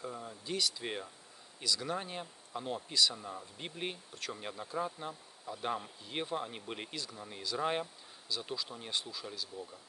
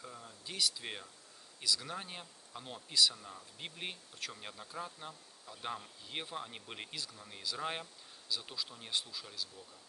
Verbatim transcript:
действие изгнания, оно описано в Библии, причем неоднократно. Адам и Ева, они были изгнаны из рая за то, что они ослушались Бога.